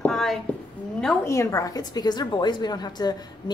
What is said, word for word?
I no Ian brackets because they're boys. We don't have to make